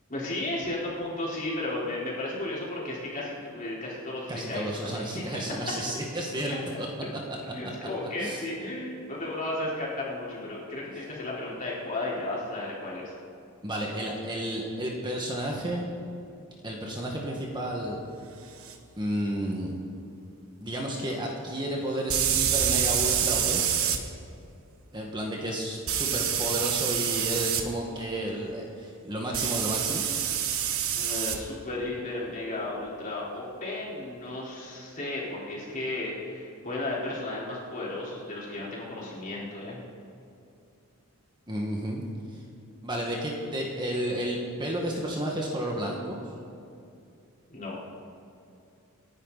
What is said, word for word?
Pues sí, en cierto punto sí, pero me, me parece curioso porque es que casi, eh, casi todos los Casi todos mexicanos usan así. esa, sí, sí, es cierto. Es como que sí, no te vas a descartar mucho, pero creo que tienes que hacer la pregunta adecuada y me vas a saber cuál es. Vale, el, el- el personaje, el personaje principal, mm, digamos que adquiere poderes hiper mega ultra O P, en plan de que es súper poderoso y es como que el- lo máximo de lo máximo. Eh, super, hiper, mega, ultra O P, no sé, porque es que pueden haber personajes más poderosos de los que yo no tengo conocimiento, ¿eh? Ujú. Vale, ¿de qué, de- el, el pelo de este personaje es color blanco? No,